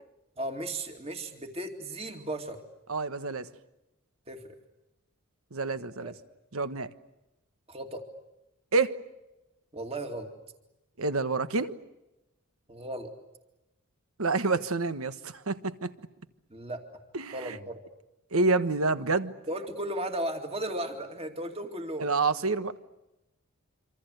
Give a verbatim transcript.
اه مش مش بتأذي البشر. اه يبقى زلازل. تفرق. زلازل زلازل جواب نهائي. خطأ. ايه؟ والله غلط. ايه ده البراكين؟ غلط. لا ايوه تسونامي يا اسطى. لا غلط برضه. ايه يا ابني ده بجد؟ انت قلت كله ما عدا واحده، فاضل واحده. انت قلتهم كلهم. الاعاصير بقى.